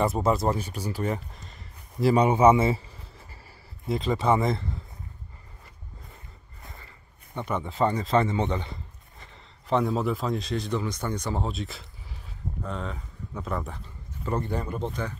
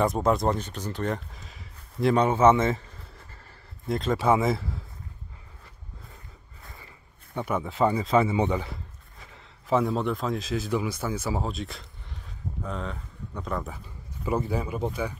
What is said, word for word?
Jazło bardzo ładnie się prezentuje. Nie malowany, nie klepany. Naprawdę fajny, fajny model. Fajny model, fajnie się jeździ, w dobrym stanie samochodzik. E, naprawdę. Progi dają robotę.